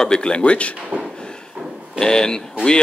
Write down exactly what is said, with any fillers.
Arabic language, and we